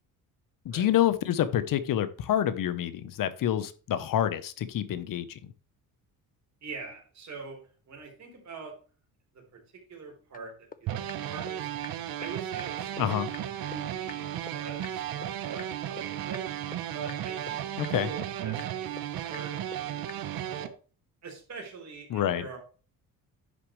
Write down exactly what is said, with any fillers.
Do you know if there's a particular part of your meetings that feels the hardest to keep engaging? Yeah. So when I think about the particular part that feels the hardest, I would say it's Uh-huh. starting a meeting. Uh, it's it's hard to come into it, but I don't Okay. feel as prepared as I should be, especially if there Right. are